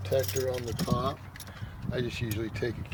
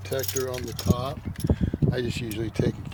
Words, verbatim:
protector on the top. I just usually take